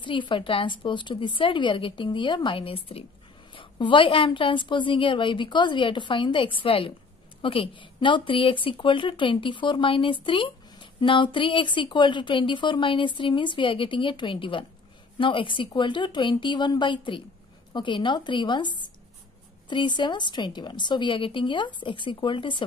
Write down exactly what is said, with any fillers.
three. If I transpose to this side, we are getting here minus three. Why I am transposing here? Why? Because we have to find the x value. Okay. Now three x equal to twenty-four minus three. Now three x equal to twenty-four minus three means we are getting a twenty-one. Now x equal to twenty-one by three. Okay. Now three ones, three sevens, twenty-one. So we are getting here x equal to seven.